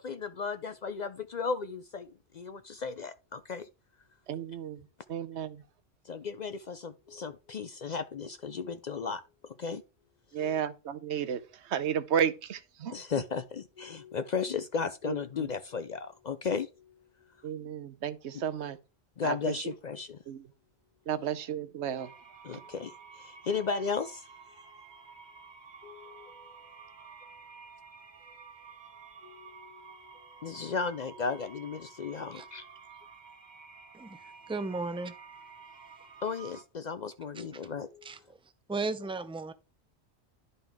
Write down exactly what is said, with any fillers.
pleading the blood. That's why you got victory over you, Satan. He didn't want you to say that, okay? Amen. Amen. So get ready for some, some peace and happiness because you've been through a lot, okay? Yeah, I need it. I need a break. Well, precious, God's going to do that for y'all, okay? Amen. Thank you so much. God bless you, precious. God bless you as well. Okay. Anybody else? This is y'all night. God got me to minister to y'all. Good morning. Oh, yes. It's almost morning, right? Well, it's not morning.